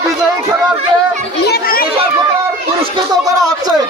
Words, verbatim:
বিজয়ী খেলোয়াড়কে পুরস্কৃত করা হচ্ছে।